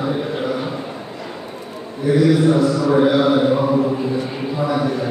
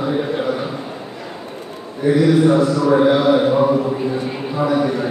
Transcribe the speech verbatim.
ഏരിയയിൽ എല്ലാ